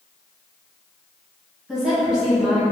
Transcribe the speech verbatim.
Cosette perceived Martin